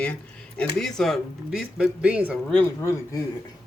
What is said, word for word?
And these are these beans are really, really good.